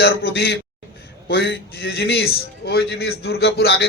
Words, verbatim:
প্রদীপ ওই জিনিস ওই জিনিস দুর্গাপুর আগে